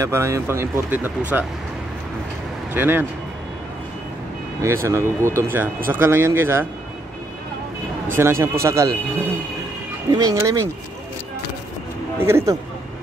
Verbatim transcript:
Parang yung pang imported na pusa. So yan na yan. Okay, so nagugutom siya. Pusakal lang yan guys ha. Isa lang siyang pusakal. Liming, liming. Hindi ka rito.